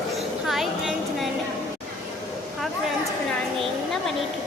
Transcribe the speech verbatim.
hi friends நான் hi friends நான் என்ன பண்ணிட்டு